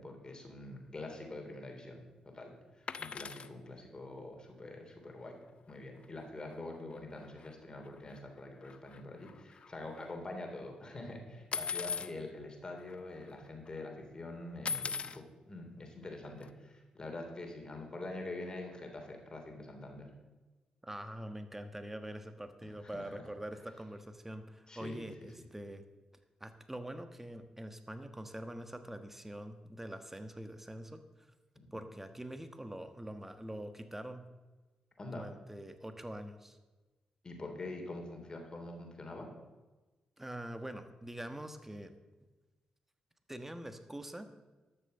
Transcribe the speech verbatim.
porque es un clásico de primera división, total. Un clásico, un clásico súper, súper guay. Muy bien. Y la ciudad luego es muy bonita, no sé si has tenido la oportunidad de estar por aquí, por España y por allí. O sea, acompaña todo. La ciudad y el, el estadio, la gente, la afición, eh, es interesante. La verdad que sí, a lo mejor el año que viene hay Getafe, Racing de Santander. Ah, me encantaría ver ese partido para recordar esta conversación. Sí. Oye, este, lo bueno que en España conservan esa tradición del ascenso y descenso, porque aquí en México lo, lo, lo quitaron Anda. durante ocho años. ¿Y por qué y cómo, funciona, cómo funcionaba? Ah, bueno, digamos que tenían la excusa